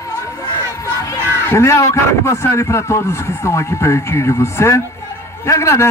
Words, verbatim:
Eliel, eu quero que você olhe para todos que estão aqui pertinho de você e agradece.